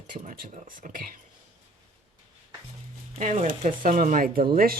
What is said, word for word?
Too much of those. Okay. And we're going to put some of my delicious